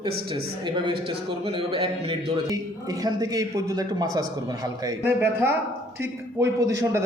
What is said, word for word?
Stress এইভাবে stress করবেন, এইভাবে এক মিনিট ধরে এখান থেকে এই পর্যন্ত একটু মাসাজ করবেন হালকা। ব্যথা ঠিক ওই পজিশনটা